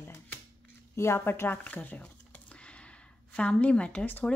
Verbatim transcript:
है, ये आप अट्रैक्ट कर रहे हो। फैमिली मैटर्स थोड़े